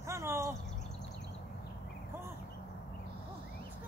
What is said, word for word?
Tunnel! Come on!